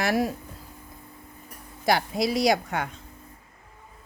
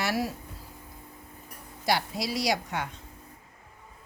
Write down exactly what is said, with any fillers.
นั้นจัดให้เรียบค่ะ